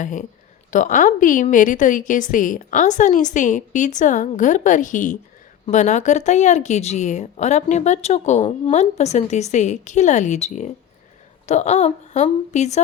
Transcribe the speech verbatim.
है, तो आप भी मेरी तरीके से आसानी से पिज़्ज़ा घर पर ही बनाकर तैयार कीजिए और अपने बच्चों को मनपसंदी से खिला लीजिए। तो अब हम पिज़्ज़ा